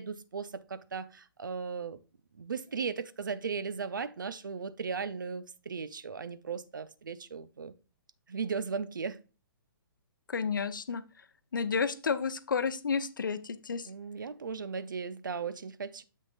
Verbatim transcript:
найдут способ как-то, э, быстрее, так сказать, реализовать нашу вот реальную встречу, а не просто встречу в видеозвонке. Конечно. Надеюсь, что вы скоро с ней встретитесь. М, я тоже надеюсь, да, очень хочу.